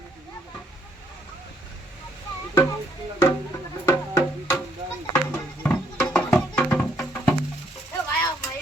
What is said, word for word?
(no speech)